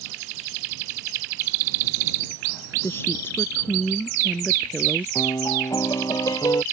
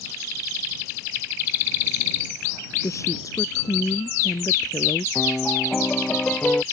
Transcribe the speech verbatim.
The sheets were clean and the pillows